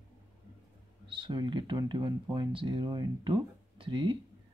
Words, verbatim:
So we'll get twenty-one point zero into three